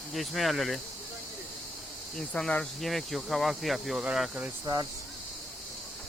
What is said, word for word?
geçme yerleri. İnsanlar yemek yiyor, kahvaltı yapıyorlar arkadaşlar.